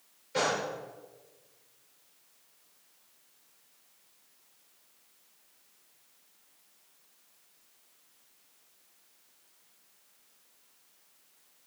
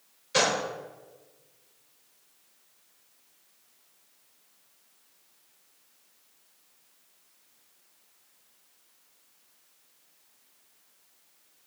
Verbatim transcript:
(no speech)